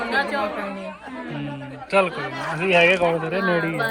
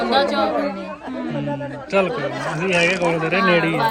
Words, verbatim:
ਚੱਲ ਕੋਈ ਨਹੀਂ, ਅਸੀਂ ਹੈਗੇ ਕੋਲ ਤੇਰੇ ਨੇੜੇ ਹੀ।